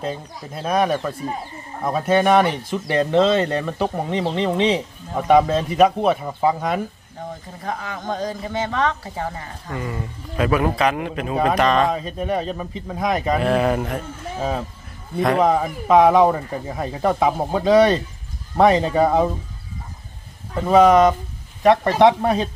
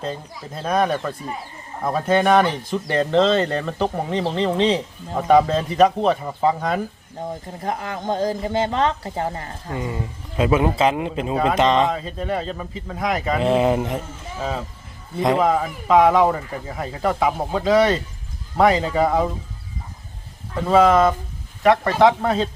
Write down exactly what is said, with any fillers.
แปลงเป็นให้หน้าแล้วค่อยสิเอากันแท้หน้านี่สุดแดนเลยแลนมันตกหม่องนี้หม่องนี้หม่องนี้เอาตามแดนที่รักหัวทางฟังหันโดยคันเขาออกมาเอิ้นกับแม่บอกเขาเจ้าน่ะค่ะอืมไปเบิ่งน้ำกันเป็นหูเป็นตาเฮ็ดได้แล้วยันมันพิษมันให้กันเออเออมีว่าอันปลาเล่านั่นก็จะให้เขาเจ้าตำออกหมดเลยไม่น่ะก็เอาอันว่าจักไปตัดมาเฮ็ด